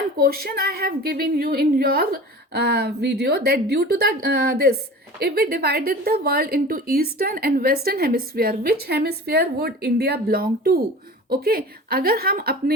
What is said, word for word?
one question I have given you in your uh, video, that due to the uh, this, if we divided the world into eastern and western hemisphere, which hemisphere would India belong to? Okay, अगर हम अपने